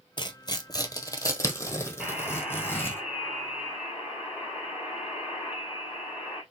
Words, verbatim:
(no speech)